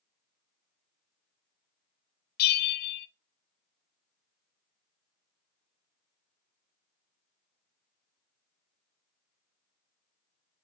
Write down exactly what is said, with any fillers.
(no speech)